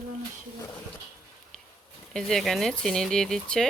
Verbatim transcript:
এই যে এখানে চিনি দিয়ে দিচ্ছে।